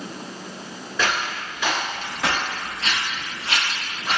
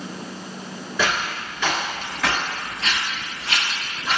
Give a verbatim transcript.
(no speech)